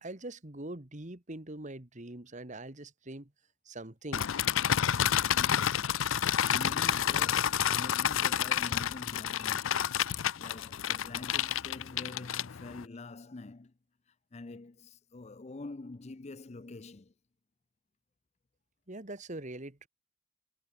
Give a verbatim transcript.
I'll just go deep into my dreams and I'll just dream something. Dreams that have nothing happening, like the blanket stays where it fell last night, and its o- own G P S location. Yeah, that's a really true.